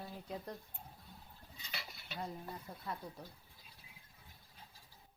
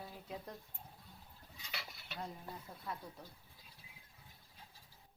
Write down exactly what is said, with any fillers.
ह्याच्यातच घालून असं खात होतो.